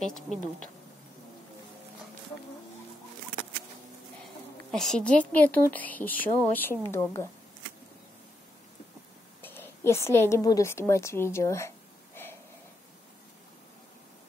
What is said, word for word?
пять минут. А сидеть мне тут еще очень долго. Если я не буду снимать видео.